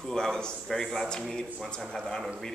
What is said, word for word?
who I was very glad to meet. One time I had the honor of meeting